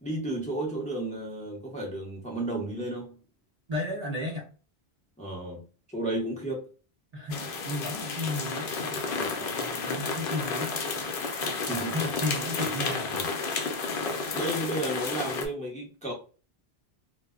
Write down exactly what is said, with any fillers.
Đi từ chỗ chỗ đường ờ, có phải đường Phạm Văn Đồng đi lên không? Đấy đấy là đấy anh ạ. Ờ, chỗ đấy cũng khiếp. Đi đó là cái mùi đấy. Đấy là cái mùi đấy. Chỉ có một chiều cái kiểu như là đây bây giờ nó làm thêm mấy cái cọc